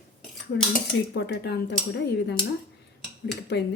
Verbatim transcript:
చూడండి sweet potato అంతా కూడా ఈ విధంగా ఉడికిపోయింది.